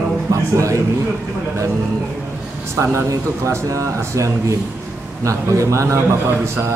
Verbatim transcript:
Papua ini, dan standarnya itu kelasnya Asian Games. Nah, bagaimana Bapak bisa